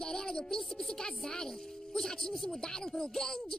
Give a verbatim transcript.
quer ela e o príncipe se casarem. Os ratinhos se mudaram para o grande